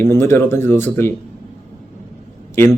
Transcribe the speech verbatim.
ഈ മുന്നൂറ്റി അറുപത്തഞ്ച് ദിവസത്തിൽ